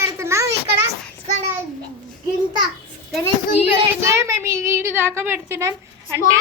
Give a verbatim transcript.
పెడుతున్నాం ఇక్కడ ఇక్కడ గింత గణేశుని మేము ఈ వీడి దాకా పెడుతున్నాం అంటే